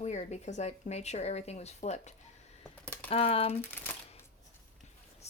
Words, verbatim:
weird because I made sure everything was flipped. Um,